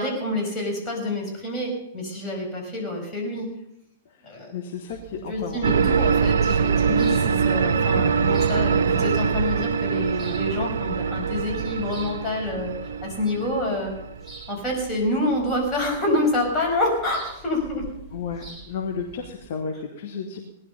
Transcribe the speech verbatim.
Pour me laisser l'espace de m'exprimer, mais si je l'avais pas fait, il l'aurait fait lui. Euh, mais c'est ça qui est encore. Je dis mais tout en fait, je me dis mais ça, enfin, comment ça, vous êtes en train de me dire que les, les gens ont un déséquilibre mental euh, à ce niveau. Euh, en fait, c'est nous on doit faire, donc ça va pas non. Ouais, non mais le pire c'est que ça aurait été plus de type